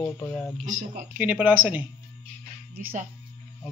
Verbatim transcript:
Para gisa. Kini para asa ni? Gisa.